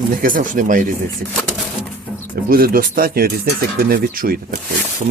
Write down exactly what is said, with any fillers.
Не казав, що немає різниці. Буде достатньо різниці, як ви не відчуєте такої.